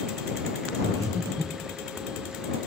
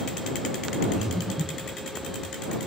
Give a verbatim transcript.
(no speech)